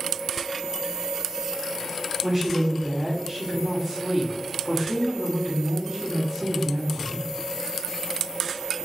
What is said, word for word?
When she was in bed, she could not sleep for fear of the wicked men she had seen in her sleep.